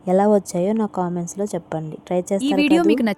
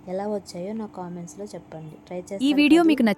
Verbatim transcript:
ఎలా వచ్చాయో నా కామెంట్స్లో చెప్పండి. ట్రై చేసి ఈ వీడియో మీకు